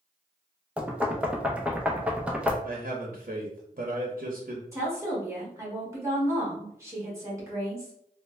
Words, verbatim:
I haven't, Faith, but I have just been. Tell Sylvia I won't be gone long, she had said to Grace.